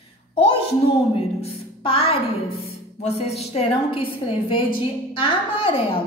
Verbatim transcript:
Os números pares, vocês terão que escrever de amarelo.